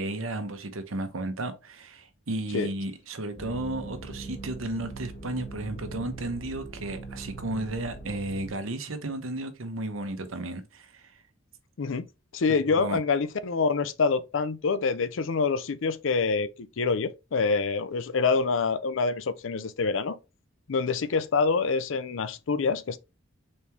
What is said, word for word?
ir a ambos sitios que me has comentado. Sí, Y sobre todo otros sitios del norte de España, por ejemplo, tengo entendido que, así como idea, eh, Galicia tengo entendido que es muy bonito también. ujú. Sí, yo en Pero, Galicia no, no he estado tanto, de, de hecho es uno de los sitios que, que quiero ir. Eh, es- era de una, una de mis opciones de este verano. Donde sí que he estado es en Asturias, que